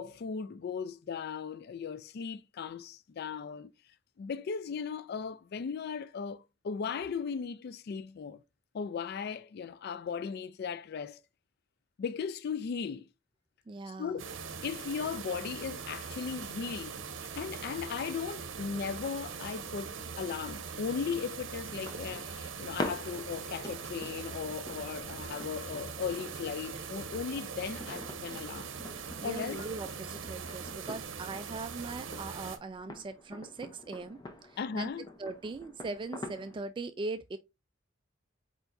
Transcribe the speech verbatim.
food goes down, your sleep comes down. Because, you know, uh, when you are, uh, why do we need to sleep more? Or why, you know, our body needs that rest? Because to heal. Yeah. So if your body is actually healed, and and I don't never I put alarm only if it is like uh, you know I have to uh, catch a train or or uh, have a, a early flight. O- only then I put an alarm. Or I'm else, very opposite like this because I have my uh, uh, alarm set from six a m, uh then huh, six thirty, seven, seven thirty, eight,